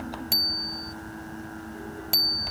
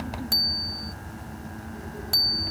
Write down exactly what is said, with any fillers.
(no speech)